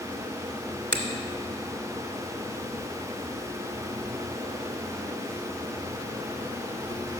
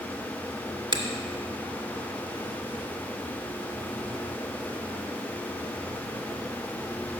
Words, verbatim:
(no speech)